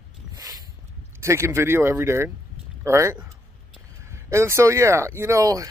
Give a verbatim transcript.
taking video every day, right? And so, yeah, you know,